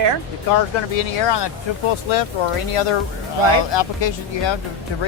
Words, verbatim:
air. The car is going to be in the air on a two-post lift or any other uh, right. application you have to, to